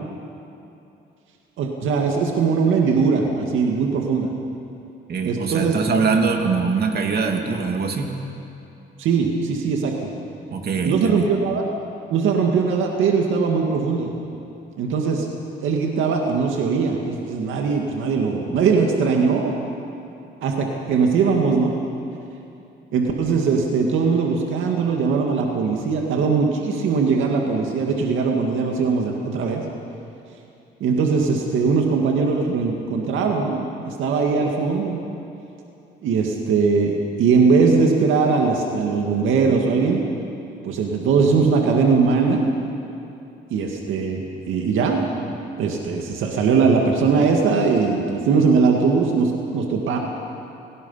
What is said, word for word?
O sea, es, es como una hendidura, así, muy profunda. Eh, o sea, estás Entonces, hablando de como una caída de altura, algo así. sí, sí, sí, exacto. Ok, No se rompió entendí. nada, no se rompió nada, pero estaba muy profundo. Entonces, él gritaba y no se oía. Entonces, nadie, pues nadie lo, nadie lo extrañó hasta que nos íbamos, ¿no? Entonces, este, todo el mundo buscándolo, llamaron a la policía, tardó muchísimo en llegar la policía, de hecho llegaron cuando ya nos íbamos de- otra vez. Y entonces, este, unos compañeros lo encontraron, estaba ahí al fondo, y este, y en vez de esperar a, las- a los bomberos o alguien, pues entre todos hicimos una cadena humana, y este, y, y ya, este, sa- salió la, la persona esta, y fuimos en el autobús, nos, nos topamos.